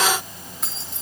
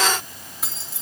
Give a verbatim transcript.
(no speech)